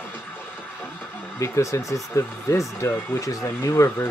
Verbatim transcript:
Because since it's the Vizdook, which is the newer version